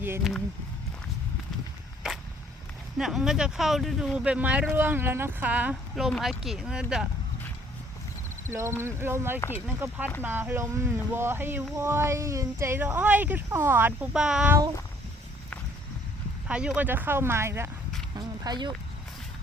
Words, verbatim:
เย็นเนี่ยมันก็จะเข้าฤดูใบไม้ร่วงแล้วนะคะลมอากิมันจะลมลมอากินั่นก็พัดมาลมวอให้วอยยืนใจร้อยก็ถอดผู้เบาพายุก็จะเข้ามาอีกแล้วพายุ